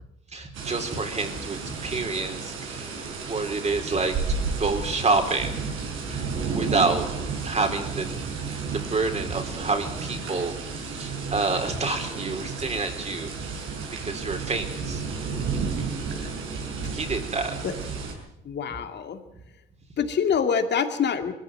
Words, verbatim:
just for him to experience what it is like to go shopping without having the, the burden of having people uh, stalking you or staring at you because you're famous. He did that. But wow. But you know what? That's not